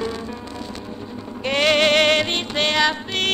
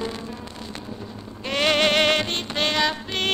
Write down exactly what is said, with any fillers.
que dice así.